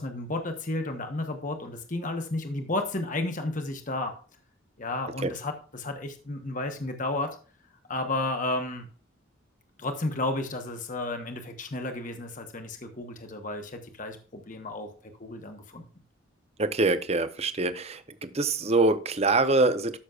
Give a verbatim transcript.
mit dem Bot erzählt und der andere Bot und es ging alles nicht und die Bots sind eigentlich an für sich da. Ja, und Okay. das hat, das hat echt ein, ein Weilchen gedauert, aber ähm, trotzdem glaube ich, dass es äh, im Endeffekt schneller gewesen ist, als wenn ich es gegoogelt hätte, weil ich hätte die gleichen Probleme auch per Google dann gefunden. Okay, okay, ja, verstehe. Gibt es so klare Sit